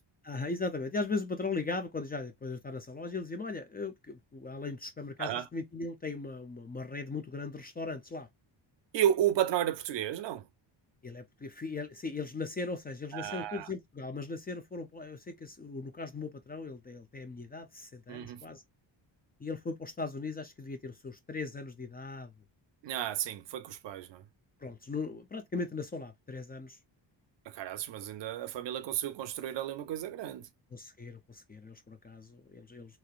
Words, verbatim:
Aham, exatamente. E às vezes o patrão ligava quando já depois eu estava nessa loja, ele dizia-me: "Olha, eu", porque o além dos supermercados, eles Aham. também tinham têm uma uma uma rede muito grande de restaurantes lá. E o o patrão era português, não? Ele é porque fi ele sim, eles nasceram, ou seja, eles nasceram todos Ah, em Portugal, mas nasceram foram para eu sei que esse no caso do meu patrão, ele tem ele tem a minha idade, sessenta anos uhum. quase, e ele foi para os Estados Unidos, acho que devia ter os seus três anos de idade, Ah, sim, foi com os pais, não é? prontos, no praticamente nasceu lá, três anos, Ah, caraças, mas ainda a família conseguiu construir ali uma coisa grande. conseguiram, conseguiram, eles por acaso, eles eles